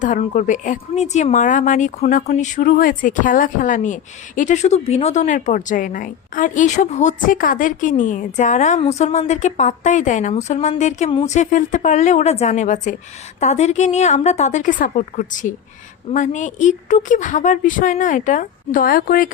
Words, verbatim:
ধারণ করবে। এখনই যে মারামারি খুনাখুনি শুরু হয়েছে খেলা খেলা নিয়ে, এটা শুধু বিনোদনের পর্যায়ে নাই। আর এইসব হচ্ছে কাদেরকে নিয়ে? যারা মুসলমানদেরকে পাত্তাই দেয় না, মুসলমানদেরকে মুছে ফেলতে পারলে ওরা জানে বাঁচে, তাদেরকে নিয়ে আমরা তাদেরকে সাপোর্ট করছি। মানে একটু কি ভাবার বিষয় না এটা? দয়া করে